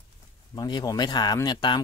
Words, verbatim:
บางทีผมไปถามเนี่ยตาม